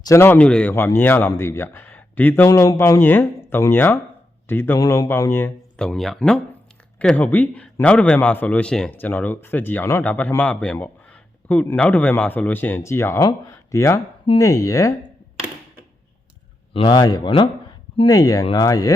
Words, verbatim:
ကျွန်တော်အမျိုးတွေဟိုမြင်ရလားမသိဘူးဗျဒီသုံးလုံးပေါင်းရင်သုံးညဒီသုံးလုံးပေါင်းရင်သုံးညနော်ကဲဟုတ်ပြီနောက်တစ်ပယ်မှာဆိုလို့ရှိရင်ကျွန်တော်တို့ဆက်ကြည့်အောင်နော်ဒါပထမအပင်ပေါ့အခုနောက်တစ်ပယ်မှာဆိုလို့ရှိရင်ကြည့်ရအောင်ဒီကနှစ်ရယ်ငါးရယ်ပေါ့နော်နှစ်ရယ်ငါးရယ်